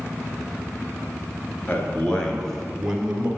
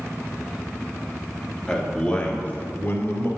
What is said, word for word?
At length, when the